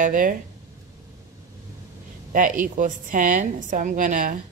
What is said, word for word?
together. That equals ten. So I'm going to